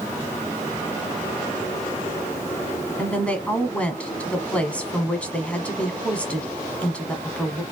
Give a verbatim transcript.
And then they all went to the place from which they had to be hoisted into the upper